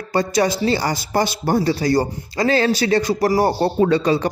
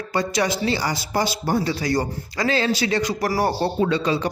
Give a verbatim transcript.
પચાસની આસપાસ બંધ થયો અને એનસીડેક્સ ઉપરનો કોકુડકલ